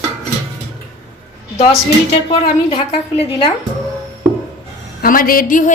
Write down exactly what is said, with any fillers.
দশ মিনিটের পর আমি ঢাকা খুলে দিলাম। আমার রেডি হয়ে